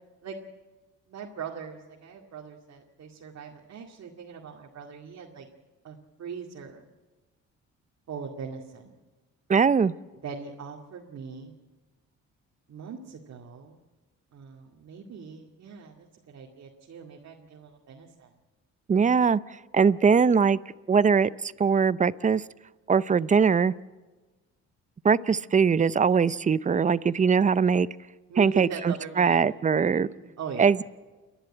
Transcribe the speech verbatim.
Like, my brothers, like, I have brothers that they survive I'm actually thinking about my brother, he had, like, a freezer full of venison Oh. that he offered me months ago. Um, maybe yeah, that's a good idea too, maybe I can get a little venison. Yeah, and then, like, whether it's for breakfast or for dinner breakfast food is always cheaper, like, if you know how to make Repeat pancakes that from another way. scratch or Oh, yeah. eggs